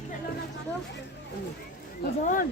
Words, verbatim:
Ozan.